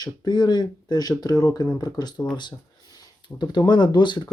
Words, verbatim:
чотири, теж три роки ним прокористувався. Тобто в мене досвід